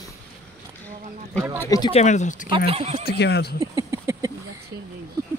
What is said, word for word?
একটু ক্যামেরা ধর, তুই ক্যামেরা ধর, তুই ক্যামেরা ধর।